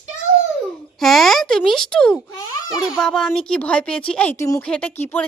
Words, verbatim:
হ্যাঁ তুই মিষ্টু? ওরে বাবা আমি কি ভয় পেয়েছি। এই তুই মুখে এটা কি পরে